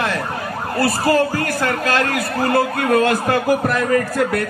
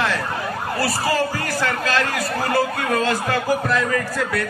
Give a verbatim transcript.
उसको भी सरकारी स्कूलों की व्यवस्था को प्राइवेट से बेहतर